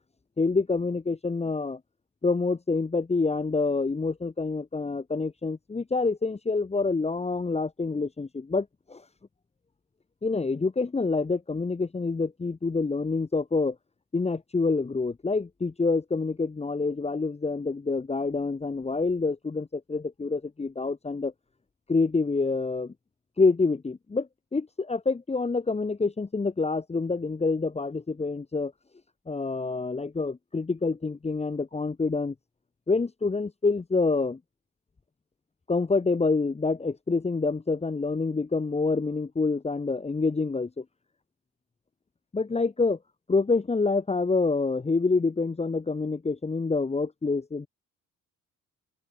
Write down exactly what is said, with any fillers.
Healthy communication uh, promotes empathy and uh, emotional con- con- connections, which are essential for a long lasting relationship. But in a educational life, that communication is the key to the learnings of a inactual growth. Like teachers communicate knowledge, values, and the, the guidance, and while the students express the curiosity, doubts, and the creative uh, creativity. But it's effective on the communications in the classroom that encourage the participants uh, uh, like uh, critical thinking and the confidence. When students feels uh, comfortable, that expressing themselves and learning become more meaningful and uh, engaging also. But like uh, professional life have a heavily depends on the communication in the workplace.